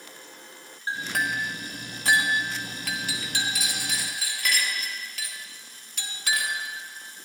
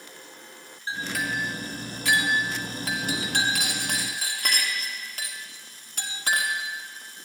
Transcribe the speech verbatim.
(no speech)